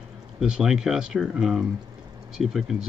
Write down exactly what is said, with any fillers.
this Lancaster. Um, see if I can